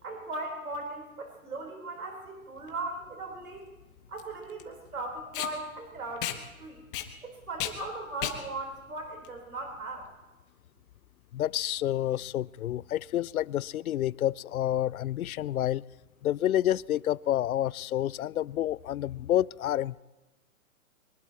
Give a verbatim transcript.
and quiet mornings, but slowly when I sit too long in a village, I suddenly miss traffic noise and crowded streets. It's funny how the heart wants what it does not have. That's uh, so true. It feels like the city wakes up our ambition while the villages wake up uh, our souls, and the bo- and the both are